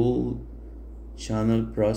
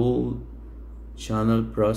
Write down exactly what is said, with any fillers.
channel process